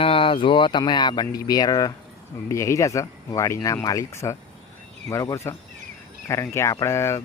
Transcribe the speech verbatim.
જો તમે આ બંડી બેર બેસી રહ્યા છે વાડીના માલિક છે બરાબર છે, કારણ કે આપણે